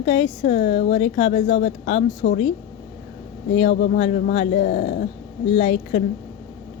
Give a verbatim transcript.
ጋይስ ወሬ ካበዛው በጣም ሶሪ። ያው በመሃል በመሃል ላይክን